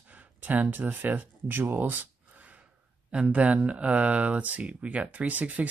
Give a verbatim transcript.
ten to the fifth joules. And then, uh, let's see, we got three sig fig